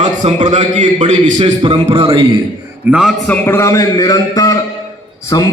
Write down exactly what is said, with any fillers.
नाथ संप्रदाय की एक बड़ी विशेष परंपरा रही है। नाथ संप्रदाय में निरंतर